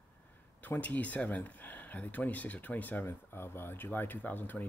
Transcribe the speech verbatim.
twenty-seventh, I think twenty-sixth or twenty-seventh of uh, July two thousand twenty.